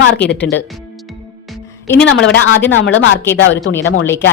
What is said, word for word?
Mark ചെയ്തിട്ടുണ്ട്. ഇനി നമ്മളിവിടെ ആദ്യം നമ്മൾ മാർക്ക് ചെയ്ത ഒരു തുണിയുടെ മുകളിലേക്ക്